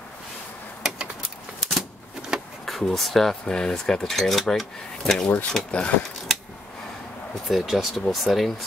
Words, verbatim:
Cool stuff, man. It's got the trailer brake, and it works with the with the adjustable settings.